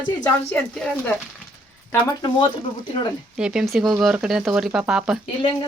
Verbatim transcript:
ಜಾಸ್ತಿ ಅಂತೇಳಿ ಅಂದ ಟಮಾಟ್ನ ಮೂವತ್ತು ರೂಪಾಯಿ ಬಿಟ್ಟಿ ನೋಡಲ್ಲ ಎ ಪಿ ಎಮ್ ಸಿಗೆ ಹೋಗಿ ಅವ್ರ ಕಡೆ ತಗೋರಿ ಪಾಪ ಪಾಪ ಇಲ್ಲ ಹೆಂಗ